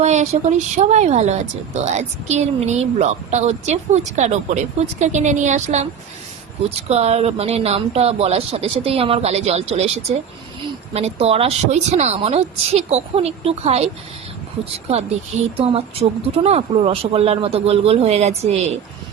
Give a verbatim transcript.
সবাই আশা করি সবাই ভালো আছো। তো আজকের মিনি ব্লগটা হচ্ছে ফুচকার ওপরে। ফুচকা কিনে নিয়ে আসলাম। ফুচকার মানে নামটা বলার সাথে সাথেই আমার গালে জল চলে এসেছে, মানে তরা সইছে না, মনে হচ্ছে কখন একটু খাই। ফুচকা দেখেই তো আমার চোখ দুটো না পুরো রসগোল্লার মতো গোল গোল হয়ে গেছে।